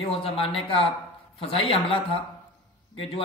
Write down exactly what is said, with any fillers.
ये उस जमाने का फसाई हमला था कि जो